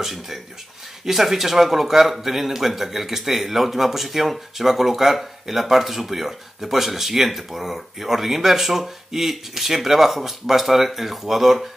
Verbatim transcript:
los incendios. Y estas fichas se van a colocar teniendo en cuenta que el que esté en la última posición se va a colocar en la parte superior, después el siguiente por orden inverso y siempre abajo va a estar el jugador